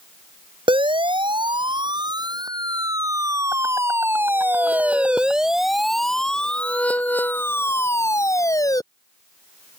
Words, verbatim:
(no speech)